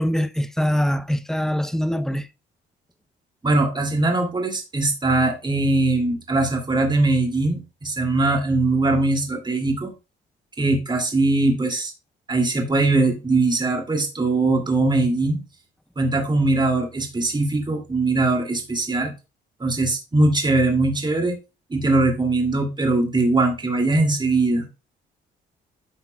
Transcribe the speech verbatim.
Colombia está, está la hacienda Nápoles? Bueno, la hacienda Nápoles está eh, a las afueras de Medellín, está en, una- en un lugar muy estratégico que casi pues ahí se puede dive- divisar pues todo, todo Medellín. Cuenta con un mirador específico, un mirador especial, entonces muy chévere, muy chévere y te lo recomiendo, pero de one, que vayas enseguida.